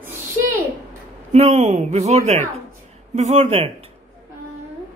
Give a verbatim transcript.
Shape. No, before that. Before that.